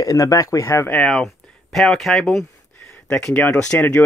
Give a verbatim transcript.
In the back we have our power cable that can go into a standard U